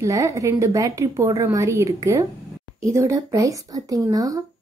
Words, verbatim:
ரெண்டு பேட்டரி போடுற மாதிரி இருக்கு. இதோட பிரைஸ் பாத்தீங்கன்னா